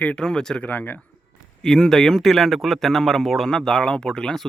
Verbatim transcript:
ஹீட்டரும் வச்சுருக்குறாங்க. இந்த எம்டி லேண்டுக்குள்ளே தென்னை மரம் போடணும்னா தாராளமாக போட்டுக்கலாம்.